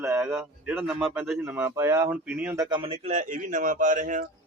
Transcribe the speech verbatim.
ਲਾਇਆਗਾ ਜਿਹੜਾ ਨਵਾਂ ਪੈਂਦਾ ਸੀ ਨਵਾਂ ਪਾਇਆ ਹੁਣ ਪੀਣੀਆਂ ਦਾ ਕੰਮ ਨਿਕਲਿਆ ਇਹ ਵੀ ਨਵਾਂ ਪਾ ਰਹੇ ਆ